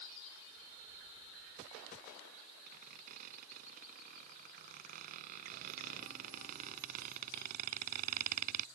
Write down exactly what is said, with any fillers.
(no speech)